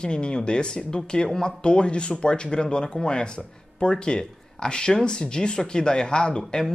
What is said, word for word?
pequenininho desse do que uma torre de suporte grandona como essa. Por quê? A chance disso aqui dar errado é